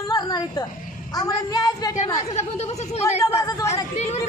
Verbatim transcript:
मरणार इथं आम्हाला न्यायच भेटेल.